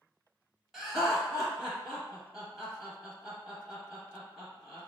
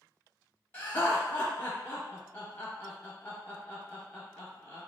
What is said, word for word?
(no speech)